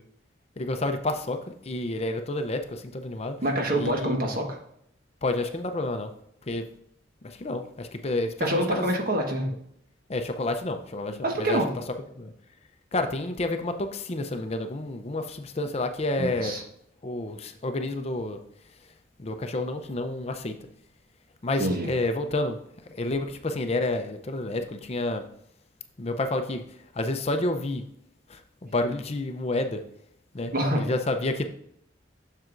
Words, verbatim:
Ele gostava de paçoca e ele era todo elétrico, assim, todo animado. Mas cachorro pode comer paçoca? Pode, acho que não dá problema não. Porque... Acho que não. Acho que... Cachorro não pode comer chocolate, né? É, chocolate não. Chocolate não. Mas por que não? Paçoca... Cara, tem, tem a ver com uma toxina, se não me engano. Algum, alguma substância lá que é... Isso. O organismo do, do cachorro não, não aceita. Mas, é, voltando, eu lembro que, tipo assim, ele era todo elétrico, ele tinha... Meu pai fala que, às vezes, só de ouvir o barulho de moeda, né? Ele já sabia que